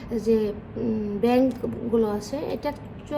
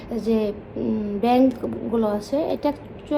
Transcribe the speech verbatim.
যে ব্যাংকগুলো আছে, এটা